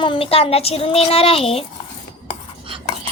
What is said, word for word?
Mummy कांदा चिरून देणार आहे.